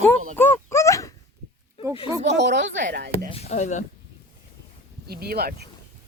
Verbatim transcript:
Kuk kuk kuk. Kız bu horoz da herhalde. Aynen. İbiği var çünkü.